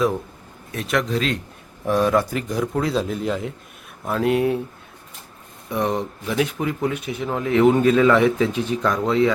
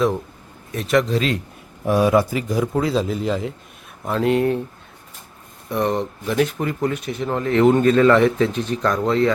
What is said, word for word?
याच्या घरी रात्री घरफोडी झालेली आहे आणि गणेशपुरी पोलीस स्टेशनवाले येऊन गेलेले आहेत. त्यांची जी कारवाई